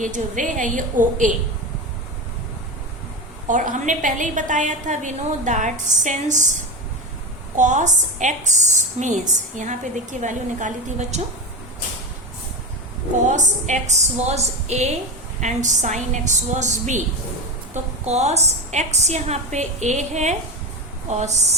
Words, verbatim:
ये जो रे है ये ओ ए, और हमने पहले ही बताया था we know that since cos x means, यहाँ पे देखिए वैल्यू निकाली थी बच्चों, cos x was a and sin x was b, तो cos x यहाँ पे a है और